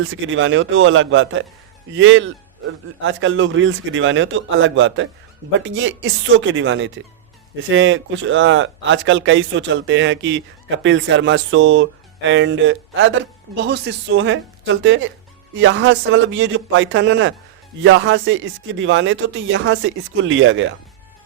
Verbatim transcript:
Reels के दीवाने हो तो वो अलग बात है, ये आजकल लोग रील्स के दीवाने हो तो अलग बात है, बट ये इस शो के दीवाने थे। जैसे कुछ आ, आजकल कई शो चलते हैं कि Kapil Sharma show and other बहुत से शो हैं चलते हैं, यहाँ से मतलब ये जो पाइथन है ना, यहाँ से इसके दीवाने थे तो यहाँ से इसको लिया गया।